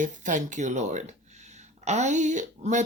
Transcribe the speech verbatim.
Thank you, Lord. I met